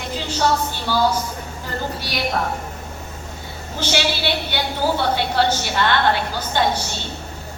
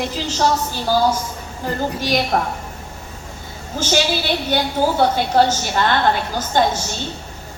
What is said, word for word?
C'est une chance immense, ne l'oubliez pas. Vous chérirez bientôt votre école Girard avec nostalgie,